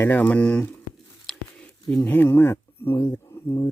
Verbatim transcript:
แล้วมันดินแห้งมากมือมือ